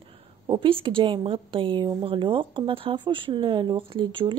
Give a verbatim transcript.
وبيسك جاي مغطي ومغلوق ما تخافوش الوقت اللي تجولي